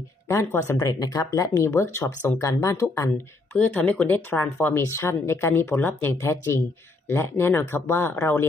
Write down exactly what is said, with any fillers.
ด้านความสำเร็จนะครับและมีเวิร์กช็อปส่งการบ้านทุกอันเพื่อทำให้คุณได้ transformation ในการมีผลลัพธ์อย่างแท้จริงและแน่นอนครับว่าเราเรียน